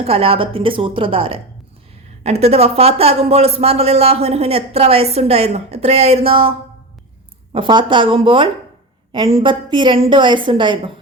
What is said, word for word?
കലാപത്തിൻ്റെ സൂത്രധാരൻ. അടുത്തത് വഫാത്താകുമ്പോൾ ഉസ്മാൻ റളിയല്ലാഹു അൻഹുവിന് എത്ര വയസ്സുണ്ടായിരുന്നു? എത്രയായിരുന്നോ? വഫാത്താകുമ്പോൾ എൺപത്തി രണ്ട് വയസ്സുണ്ടായിരുന്നു.